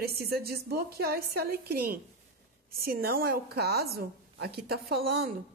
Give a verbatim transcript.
precisa desbloquear esse alecrim. Se não é o caso, aqui tá falando